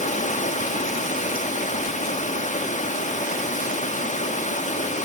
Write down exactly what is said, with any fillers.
(no speech)